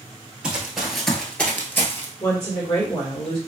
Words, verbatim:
Once in a great while,